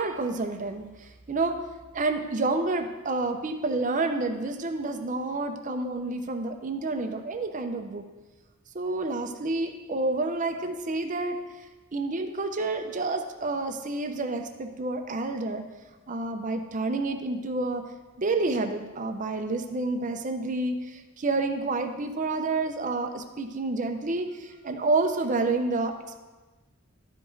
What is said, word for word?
consultant, you know. And younger uh, people learn that wisdom does not come only from the internet or any kind of book. So lastly, overall I can say that Indian culture just uh, saves the respect to our elder uh, by turning it into a daily habit, uh, by listening patiently, caring quietly for others, uh, speaking gently, and also valuing the